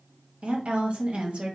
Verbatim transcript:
Aunt Allison answered